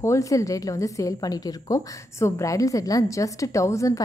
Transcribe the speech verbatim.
Wholesale ரேட்டில் வந்து sale பண்ணிகிட்டு இருக்கோம். So bridal செட்லாம் just thousand